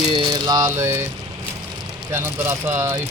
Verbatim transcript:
लाल आहे, त्यानंतर असा